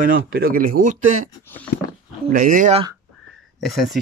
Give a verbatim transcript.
Bueno, espero que les guste. La idea es sencilla.